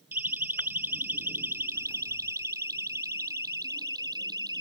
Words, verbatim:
(no speech)